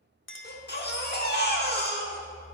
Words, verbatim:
(no speech)